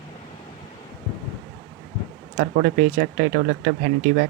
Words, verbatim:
তারপরে পেয়েছে একটা, এটা হলো একটা ভ্যানিটি ব্যাগ।